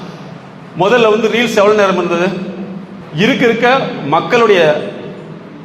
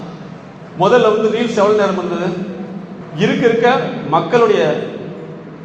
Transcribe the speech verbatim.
முதல்ல வந்து ரீல்ஸ் எவ்வளோ நேரம் இருந்தது, இருக்க இருக்க மக்களுடைய